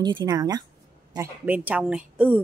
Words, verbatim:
như thế nào nhá. Đây, bên trong này, từ